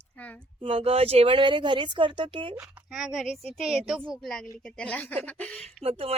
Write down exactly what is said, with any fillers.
मग जेवण वगैरे घरीच करतो की? हा घरीच. इथे येतो भूक लागली की त्याला. मग तुम्हाला